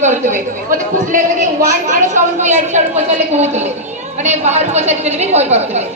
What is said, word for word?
करथिबे मते खुश लागले कि वार्ड आड़ साउंड को याड साउंड पचाले कहउतले माने बाहर पचाले भी कहि पारथले